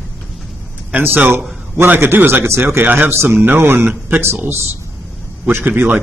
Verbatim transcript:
And so what I could do is I could say, okay, I have some known pixels, which could be like